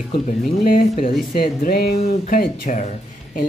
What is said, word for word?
Disculpen mi inglés, pero dice Dreamcatcher. En